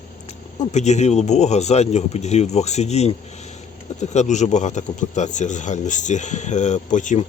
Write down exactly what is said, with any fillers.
Ну, підігрів лобового, заднього, підігрів двох сидінь. Така дуже багата комплектація в загальності. Потім